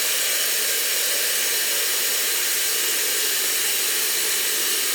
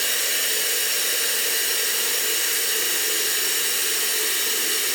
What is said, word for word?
(no speech)